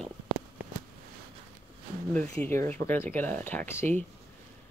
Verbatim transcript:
movie theaters. We're gonna get a taxi.